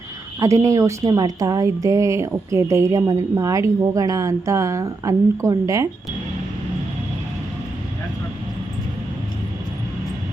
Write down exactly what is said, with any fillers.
ಅದನ್ನೇ ಯೋಚನೆ ಮಾಡ್ತಾ ಇದ್ದೆ. ಓಕೆ, ಧೈರ್ಯ ಮಾಡಿ ಹೋಗೋಣ ಅಂತ ಅಂದ್ಕೊಂಡೆ.